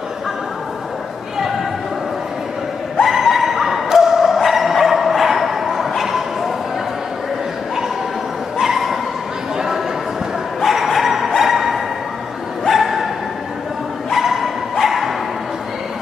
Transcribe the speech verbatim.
(no speech)